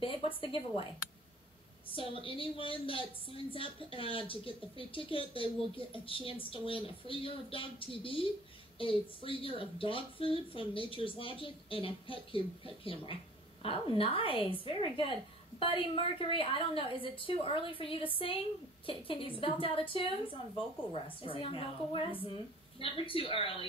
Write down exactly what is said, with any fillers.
Babe, what's the giveaway? So anyone that signs up uh, to get the free ticket, they will get a chance to win a free year of Dog T V, a free year of dog food from Nature's Logic, and a Pet Cube pet camera. Oh, nice. Very good. Buddy Mercury, I don't know. Is it too early for you to sing? Can, can you belt out a tune? He's on vocal rest right now. Is he on vocal rest? Mm-hmm. Never too early.